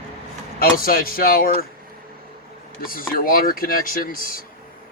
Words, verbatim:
outside shower. This is your water connections.